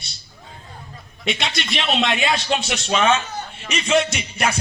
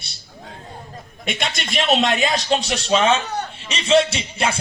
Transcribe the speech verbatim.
Et quand il vient au mariage comme ce soir, il veut dire,